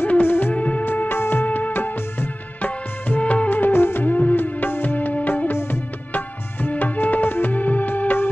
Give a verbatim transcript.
(no speech)